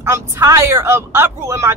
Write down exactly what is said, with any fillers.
I'm tired of uprooting my